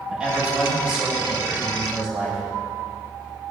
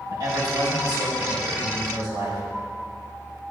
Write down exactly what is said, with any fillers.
Evans wasn't the sort of